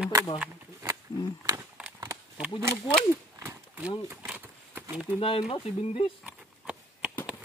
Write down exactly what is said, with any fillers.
Ito ba? Hmm. Kapag di magkuhan. Yung ninety-nine ba? Si Bindis.